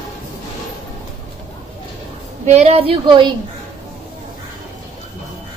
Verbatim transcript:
Where are you going?